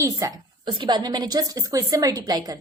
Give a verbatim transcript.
इस साइड, उसके बाद में मैंने जस्ट इसको इससे मल्टीप्लाई कर